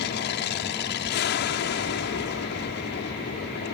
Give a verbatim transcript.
(no speech)